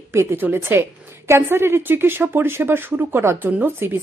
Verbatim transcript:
পেতে চলেছে। ক্যান্সারের চিকিৎসা পরিষেবা শুরু করার জন্য সিবি